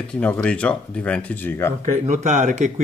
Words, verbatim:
Note grigio di venti giga. Ok, notare che qui